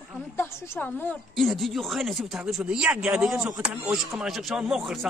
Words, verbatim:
عم تحشو شو عمور؟ إيه ديديو خاينة سيب تعرف شو ده يا قاعد يجلس وقت عم أوش كمان عشان شو مخر